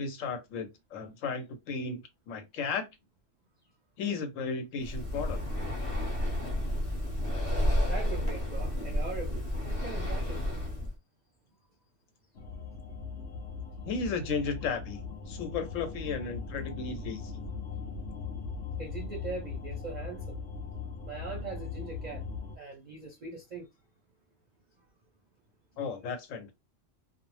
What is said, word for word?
We start with uh, trying to paint my cat. He's a very patient model. That would make Rob an horrible. Tell him that He's a ginger tabby, super fluffy and incredibly lazy. A ginger tabby, they're so handsome. My aunt has a ginger cat, and he's the sweetest thing. Oh, that's fantastic.